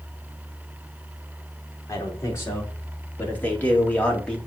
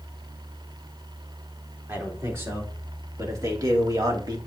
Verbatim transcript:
I don't think so, but if they do, we ought to be